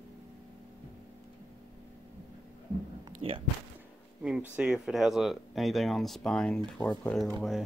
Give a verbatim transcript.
Yeah. Let me see if it has a, anything on the spine before I put it away.